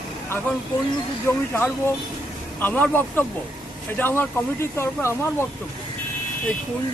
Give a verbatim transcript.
এখন কোন জমি ছাড়বো আমার বক্তব্য, এটা আমার কমিটির তরফে আমার বক্তব্য। এই কোন